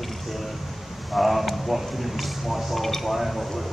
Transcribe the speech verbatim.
Um, what fitting my style of play and what